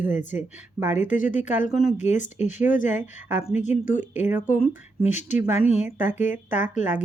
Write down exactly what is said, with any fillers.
হয়েছে। বাড়িতে যদি কাল কোনো গেস্ট এসেও যায়, আপনি কিন্তু এরকম মিষ্টি বানিয়ে তাকে তাক লাগিয়ে